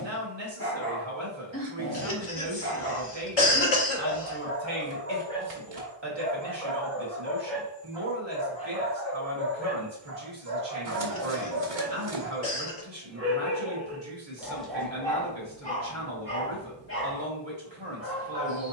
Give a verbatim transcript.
now necessary, however, to examine the notion of data and to obtain, if possible, a definition of this notion. More or less guess how an occurrence produces a change in the brain, and how its repetition gradually produces something analogous to the channel of a river, along which currents flow more